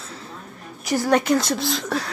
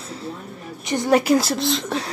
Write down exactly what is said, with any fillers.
Just like and subscribe.